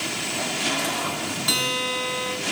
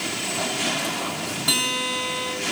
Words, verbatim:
(no speech)